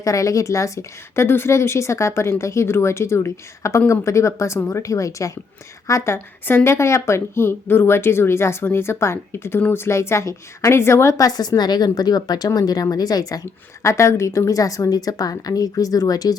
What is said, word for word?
करायला घेतला असेल तर दुसऱ्या दिवशी सकाळपर्यंत ही दुर्वाची जोडी आपण गणपती बाप्पासमोर ठेवायची आहे. आता संध्याकाळी आपण ही दुर्वाची जोडी जास्वंदीचं पान तिथून उचलायचं आहे आणि जवळपास असणाऱ्या गणपती बाप्पाच्या मंदिरामध्ये जायचं आहे. आता अगदी तुम्ही जास्वंदीचं पान आणि एकवीस दुर्वाची